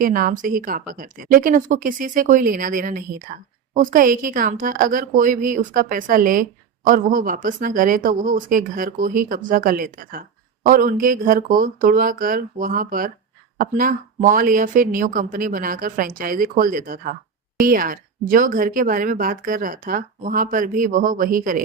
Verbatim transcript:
के नाम से ही कांपा करते थे। लेकिन उसको किसी से कोई लेना देना नहीं था। उसका एक ही काम था, अगर कोई भी उसका पैसा ले और वह वापस न करे तो वह उसके घर को ही कब्जा कर लेता था और उनके घर को तोड़वा कर वहां पर अपना मॉल या फिर न्यू कंपनी बनाकर फ्रेंचाइजी खोल देता था। पी आर जो घर के बारे में बात कर रहा था वहां पर भी वह वही करेगा।